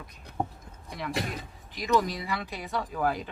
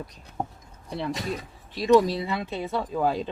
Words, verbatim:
이렇게 그냥 뒤, 뒤로 민 상태에서 이 아이를